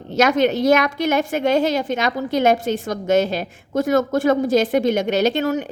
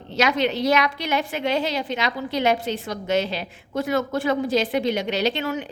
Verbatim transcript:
या फिर ये आपकी लाइफ से गए हैं या फिर आप उनकी लाइफ से इस वक्त गए हैं। कुछ लोग कुछ लोग मुझे ऐसे भी लग रहे हैं, लेकिन उन